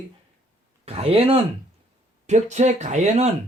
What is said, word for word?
가해는 벽체 가해는